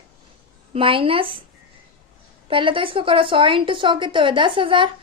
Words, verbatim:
minus, पहले तो इसको करो सौ इंटू सौ कितने हुए दस हजार,